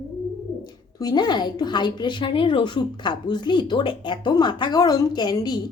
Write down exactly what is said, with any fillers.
তুই না একটু হাই প্রেশারের ওষুধ খা, বুঝলি? তোর এত মাথা গরম ক্যান্ডি।